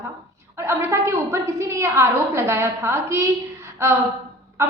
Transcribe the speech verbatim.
था। और अमृता के ऊपर किसी ने ये आरोप लगाया था कि